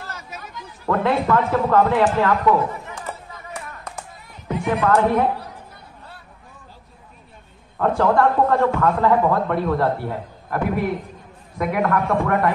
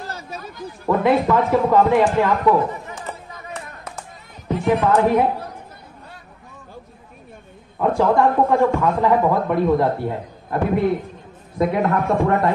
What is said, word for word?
उन्नीस पांच के मुकाबले अपने आप को पीछे पा रही है और चौदह अंकों का जो फासला है बहुत बड़ी हो जाती है। अभी भी सेकेंड हाफ का पूरा टाइम